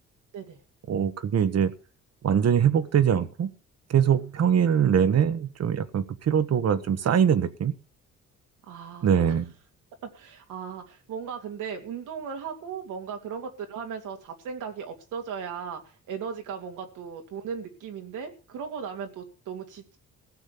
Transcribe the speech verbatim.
네네. 어 그게 이제 완전히 회복되지 않고 계속 평일 내내 좀 약간 그 피로도가 좀 쌓이는 느낌? 아. 네. 아 뭔가 근데 운동을 하고 뭔가 그런 것들을 하면서 잡생각이 없어져야 에너지가 뭔가 또 도는 느낌인데 그러고 나면 또 너무 지